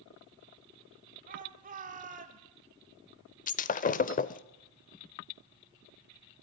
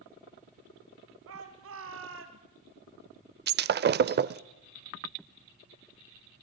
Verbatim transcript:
(no speech)